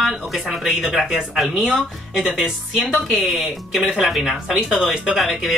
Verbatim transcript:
o que se han atraído gracias al mío. Entonces siento que, que merece la pena. ¿Sabéis todo esto? Cada vez que veo